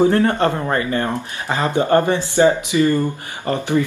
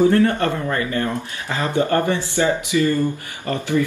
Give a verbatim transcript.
Put it in the oven right now. I have the oven set to uh, three